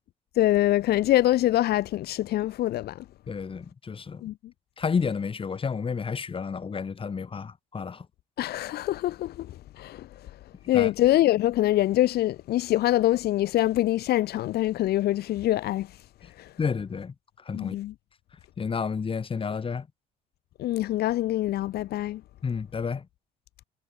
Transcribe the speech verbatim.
对对对，可能这些东西都还挺吃天赋的吧。对对对，就是他一点都没学过，像我妹妹还学了呢，我感觉她没画画的好。对，但觉得有时候可能人就是你喜欢的东西，你虽然不一定擅长，但是可能有时候就是热爱。对对对，很同意。嗯行，那我们今天先聊到这儿。嗯，很高兴跟你聊，拜拜。嗯，拜拜。